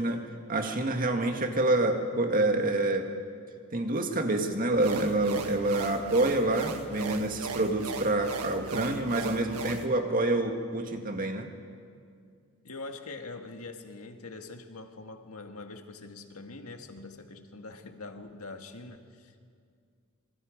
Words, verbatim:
A China realmente é aquela... É, é, tem duas cabeças, né? Ela, ela, ela apoia lá, vendendo esses produtos para a Ucrânia, mas ao mesmo tempo apoia o Putin também, né? Eu acho que é, é, e assim, é interessante uma forma, uma, uma vez que você disse para mim, né, sobre essa questão da, da, da China,